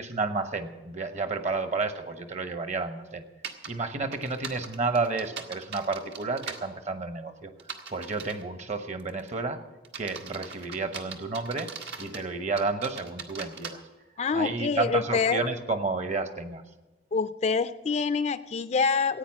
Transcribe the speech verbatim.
es un almacén ya preparado para esto, pues yo te lo llevaría al almacén. Imagínate que no tienes nada de esto, que eres una particular que está empezando el negocio. Pues yo tengo un socio en Venezuela que recibiría todo en tu nombre y te lo iría dando según tú vendieras. Ah, Hay okay, tantas ustedes, opciones como ideas tengas. Ustedes tienen aquí ya